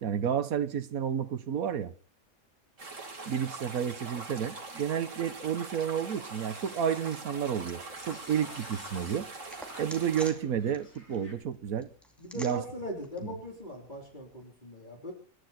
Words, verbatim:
Yani Galatasaray Lisesi'nden olma koşulu var ya. Bir iki sefer seçilse de genellikle o liseden olduğu için yani çok aydın insanlar oluyor. Çok elit bir isim oluyor. E bu da yönetime de futbolda çok güzel. Bir de aslında demokrasi var başkan konusunda ya.